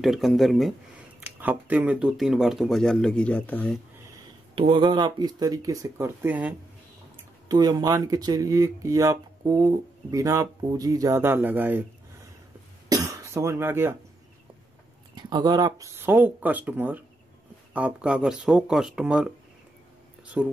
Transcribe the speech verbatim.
Metre के अंदर में हफ्ते में दो तीन बार तो बाजार लगी जाता है। तो अगर आप इस तरीके से करते हैं तो यह मान के चलिए कि आपको बिना पूंजी ज़्यादा लगाए, समझ में आ गया। अगर आप सौ कस्टमर आपका अगर सौ कस्टमर शुरू